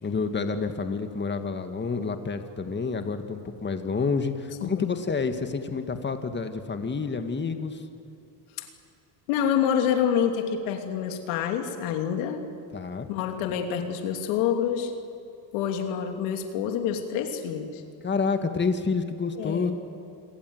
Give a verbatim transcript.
Do, da, da minha família que morava lá, longe, lá perto também, agora estou um pouco mais longe. Como que você é aí? Você sente muita falta da, de família, amigos? Não, eu moro geralmente aqui perto dos meus pais ainda. Tá. Moro também perto dos meus sogros. Hoje moro com meu esposo e meus três filhos. Caraca, três filhos, que gostoso. É.